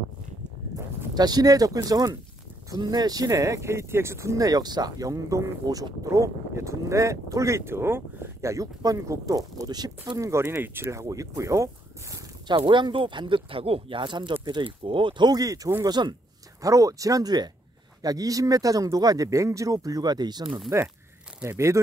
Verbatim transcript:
자, 시내 접근성은 둔내 시내 케이티엑스 둔내 역사, 영동고속도로, 둔내 톨게이트, 육 번 국도 모두 십 분 거리 내 위치를 하고 있고요. 자, 모양도 반듯하고 야산 접해져 있고, 더욱이 좋은 것은 바로 지난주에 약 이십 미터 정도가 이제 맹지로 분류가 돼 있었는데, 예, 매도